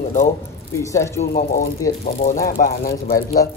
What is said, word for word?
đô vì xe chu mong ôn tiệt bảo bồ ná bà năng sẽ bèn lơ